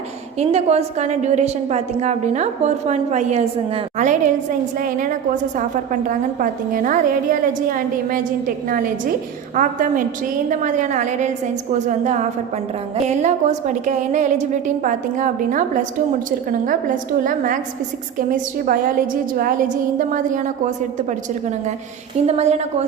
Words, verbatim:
இந்த கோர்ஸ்க்கான டியூரேஷன் பார்த்திங்க அப்படின்னா four point five இயர்ஸுங்க. Allied health சயின்ஸில் என்னென்ன கோர்சஸ் ஆஃபர் பண்ணுறாங்கன்னு பார்த்தீங்கன்னா radiology and imaging technology, optometry, இந்த மாதிரியான அலைட் ஹெல்த் சயின்ஸ் கோர்ஸ் வந்து ஆஃபர் பண்ணுறாங்க. எல்லா கோர்ஸ் படிக்க என்ன எலிஜிபிலிட்டின்னு பார்த்தீங்க அப்படின்னா ப்ளஸ் டூ முடிச்சிருக்கணுங்க. ப்ளஸ் டூவில் maths, physics, chemistry, biology, zoology இந்த மாதிரியான கோர்ஸ் எடுத்து படிச்சிருக்கணுங்க. இந்த மாதிரியான கோர்ஸ்